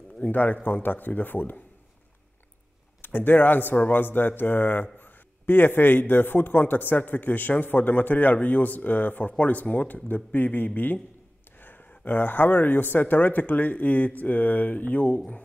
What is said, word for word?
in direct contact with the food. And their answer was that uh, P F A, the food contact certification for the material we use uh, for Polysmooth, the P V B. Uh, however, you said theoretically it, uh, you